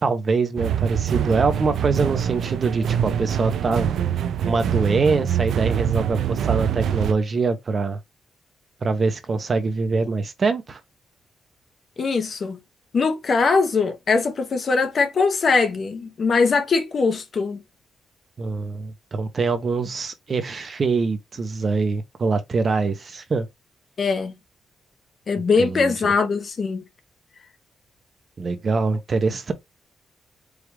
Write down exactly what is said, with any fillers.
talvez meio parecido, é alguma coisa no sentido de, tipo, a pessoa tá com uma doença e daí resolve apostar na tecnologia para para ver se consegue viver mais tempo? Isso. No caso, essa professora até consegue, mas a que custo? Hum, então tem alguns efeitos aí colaterais. É, é bem Entendi. pesado, assim. Legal, interessante.